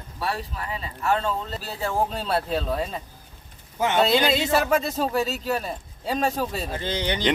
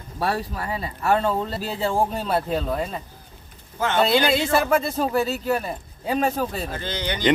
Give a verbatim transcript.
બાવીસ માં હે ને આનો ઉલ્લેખ બે હજાર ઓગણીસ માં થયેલો હે ને, એને ઈ સરપંચે શું કર્યું કયો ને એમને શું કર્યું?